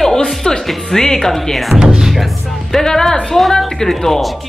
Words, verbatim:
オスとして強えかみたいな。だからそうなってくると